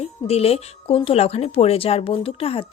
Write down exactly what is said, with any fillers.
দিলে কুন্তলা ওখানে পড়ে যায় আর বন্দুকটা হাতে